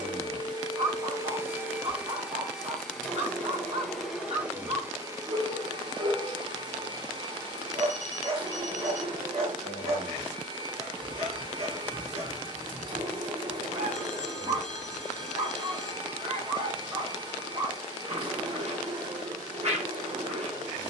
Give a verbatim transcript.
(no speech)